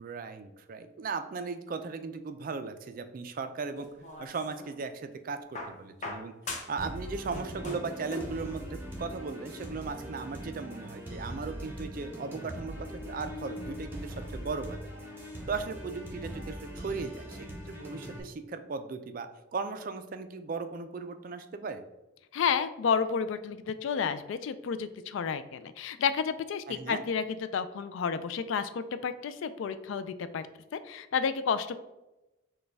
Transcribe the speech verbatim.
Right, right. না আপনার এই কথাটা কিন্তু খুব ভালো লাগছে যে আপনি সরকার এবং আ সমাজকে যে একসাথে কাজ করতে বলেছেন এবং আ আপনি যে সমস্যাগুলো বা চ্যালেঞ্জ গুলোর মধ্যে কথা বললেন সেগুলোর মাঝখানে আমার যেটা মনে হয় যে আমারও কিন্তু এই যে অবকাঠামোর কথা আর খরচ দুই টাই কিন্তু সবচেয়ে বড় বাধা। তো আসলে প্রযুক্তিটা যদি আসলে ছড়িয়ে যায় সেক্ষেত্রে ভবিষ্যতে শিক্ষার পদ্ধতি বা কর্মসংস্থানে কি বড় কোনো পরিবর্তন আসতে পারে? হ্যাঁ, বড় পরিবর্তন কিন্তু চলে আসবে যে প্রযুক্তি ছড়ায় গেলে। দেখা যাবে যে হ্যাঁ, হ্যাঁ। শিক্ষার্থীরা কিন্তু তখন ঘরে বসে ক্লাস করতে পারতেছে, পরীক্ষাও দিতে পারতেছে। তাদেরকে কষ্ট